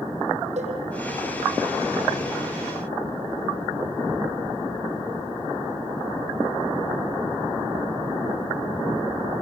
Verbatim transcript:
(no speech)